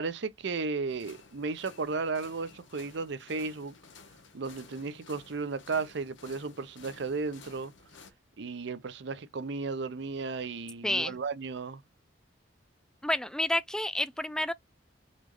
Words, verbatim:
parece que me hizo acordar algo de estos jueguitos de Facebook, donde tenías que construir una casa y le ponías un personaje adentro, y el personaje comía, dormía y iba al Sí. baño. Bueno, mira que el primero